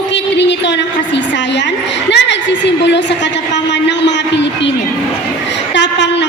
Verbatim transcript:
Bukit rin ito ng kasaysayan na nagsisimbolo sa katapangan ng mga Pilipino. Tapang